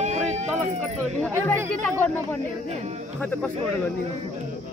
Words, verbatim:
पुरै तल कत्तो एउटा चिता गर्न पर्ने हो के खै त कसबाट गर्ने हो